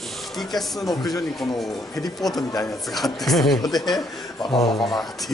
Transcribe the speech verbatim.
シティキャスの屋上にこのヘリポートみたいなやつがあって、そこでバババババって